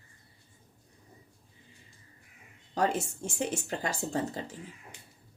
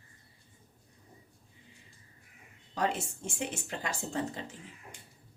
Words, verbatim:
और इस इसे इस प्रकार से बंद कर देंगे।